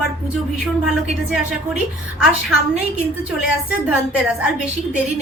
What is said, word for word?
আর পুজো ভীষণ ভালো কেটেছে আশা করি। আর সামনেই কিন্তু চলে আসছে ধনতেরাস, আর বেশি দেরি